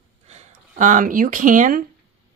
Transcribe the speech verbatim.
Um, you can